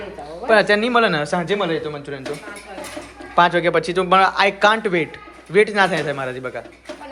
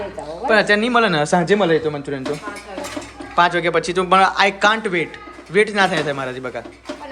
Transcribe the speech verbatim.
પણ અત્યારે નહીં મળે ને, સાંજે મળે તો મંચુરિયન તો પાંચ વાગ્યા પછી તો. પણ આઈ કાન્ટ વેટ વેટ ના થાય મારાથી બકા.